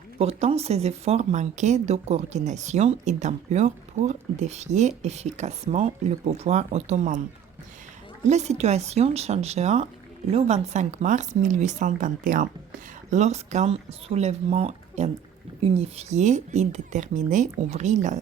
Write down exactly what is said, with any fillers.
Pourtant, ces efforts manquaient de coordination et d'ampleur pour défier efficacement le pouvoir ottoman. La situation changea le vingt-cinq mars mille huit cent vingt et un, lorsqu'un soulèvement unifié et déterminé ouvrit la